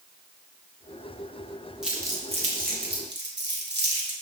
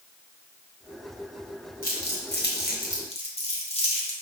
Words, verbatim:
(no speech)